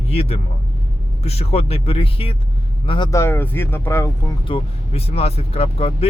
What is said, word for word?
їдемо. Пішохідний перехід. Нагадаю, згідно правил пункту вісімнадцять крапка один